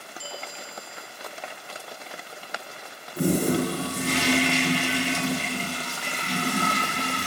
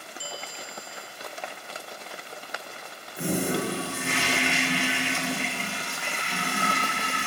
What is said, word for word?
(no speech)